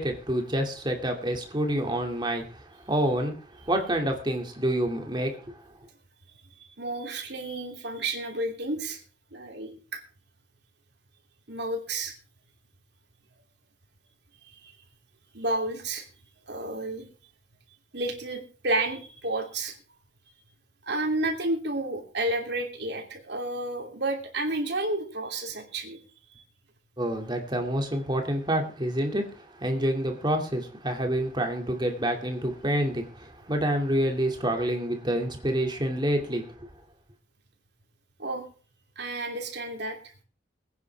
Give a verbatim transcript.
to just set up a studio on my own. What kind of things do you make? Mostly functionable things like mugs, bowls, uh, little plant pots. Uh, nothing too elaborate yet, uh, but I'm enjoying the process actually. Oh, that's the most important part, isn't it? Enjoying the process. I have been trying to get back into painting, but I'm really struggling with the inspiration lately. Oh, I understand that.